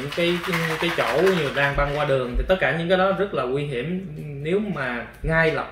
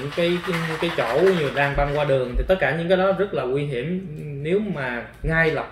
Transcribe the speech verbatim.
những cái, cái cái chỗ như đang băng qua đường thì tất cả những cái đó rất là nguy hiểm nếu mà ngay lập